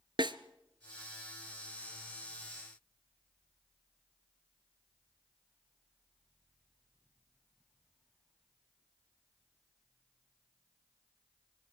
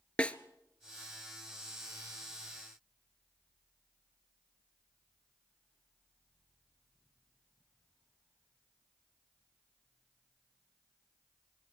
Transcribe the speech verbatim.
(no speech)